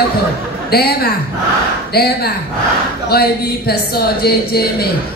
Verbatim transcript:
Deba, Deba, boy be person J J me.